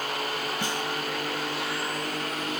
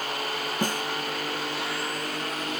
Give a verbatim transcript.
(no speech)